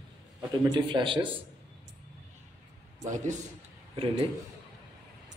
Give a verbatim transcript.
automatic flashes by this relay.